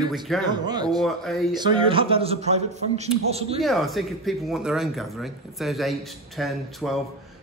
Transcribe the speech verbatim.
We can. Oh, right. Or a, so you'd um, have that as a private function, possibly? Yeah, I think if people want their own gathering, if there's eight, ten, twelve,